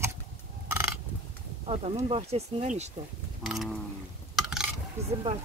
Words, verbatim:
Adamın bahçesinden işte. Hmm. Bizim bahçe